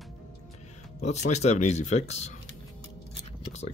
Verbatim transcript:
Well, it's nice to have an easy fix. Looks like